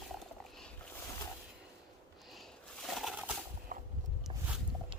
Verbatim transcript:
(no speech)